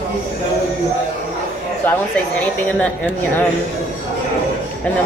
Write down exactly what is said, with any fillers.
So I won't say anything in the in the um in the